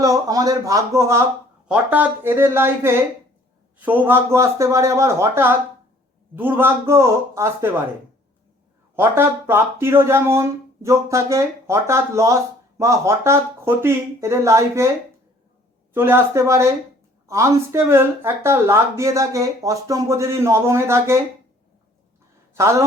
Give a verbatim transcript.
আমাদের ভাগ্য ভাব। হঠাৎ এদের লাইফে সৌভাগ্য আসতে পারে, আবার হঠাৎ দুর্ভাগ্য আসতে পারে। হঠাৎ প্রাপ্তিরও যেমন যোগ থাকে, হঠাৎ লস বা হঠাৎ ক্ষতি এদের লাইফে চলে আসতে পারে। আনস্টেবল একটা লাক দিয়ে থাকে, অষ্টমপতি যদি নবমে থাকে। সাধারণ